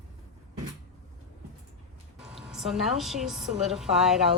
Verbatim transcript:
So now she's solidified. I'll